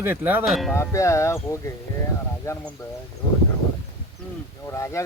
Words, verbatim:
ಆಗೈತ್ಲ ಅದ ಪಾಪ್ಯ ಹೋಗಿ ರಾಜನ ಮುಂದೆ ನೀವು ರಾಜ